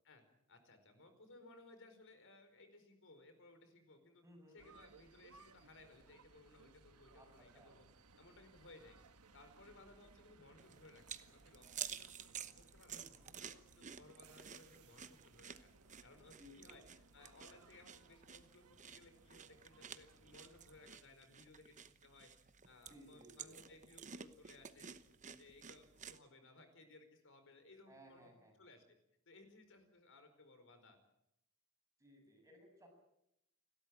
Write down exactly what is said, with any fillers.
আ আচ্ছা, আচ্ছা। ম প্রথম এ মনে হয় যে আসলে আ এইটা শিখবো, এরপর ওইটা শিখবো। কিন্তু হু, হু। সে কিন্তু আ ভিতরে এসে কিন্তু হারায় ফেলে যে এইটা করব না, ওইটা করব, ওইটা করব আচ্ছা, না, এইটা আচ্ছা। করব। এমনটা কিন্তু হয়ে যায়। তারপরে বাধা দেওয়া হচ্ছে কিন্তু মনোযোগ ধরে রাখা। আপনি লক্ষ্য কি যখন ছোট কাজ করতে পারবেন, তখন কিন্তু বড় বাধা আসলে হচ্ছে মনোযোগটা ধরে রাখা। কারণ আ কি হয় আ অনলাইন থেকে এখন বেশি কোর্সগুলো করতে গেলে কি দেখবেন যে আসলে মনোযোগ ধরে রাখা যায় না। ভিডিও দেখে শিখতে হয়। আ জি, ম জি, জি। মাঝে মধ্যে বিরক্তিকর চলে আসে। যে এগুলো কিছু হবে না বা ক্যারিয়ারে কিছু হবে না। এই ধরনের হ্যাঁ, হ্যাঁ, মনোভাব হ্যাঁ। চলে আসে। তো এই জিনিসটা আসলে আরো একটা বড় বাধা। জি, জি। এটা কিন্তু চম